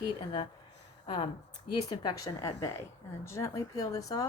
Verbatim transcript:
keep the heat and the um, yeast infection at bay. And gently peel this off.